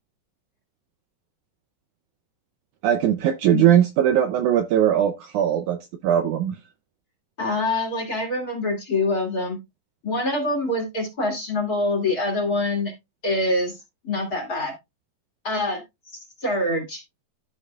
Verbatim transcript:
I can picture drinks, but I don't remember what they were all called. That's the problem. Uh, like I remember two of them. One of them was is questionable. The other one is not that bad. Uh, Surge.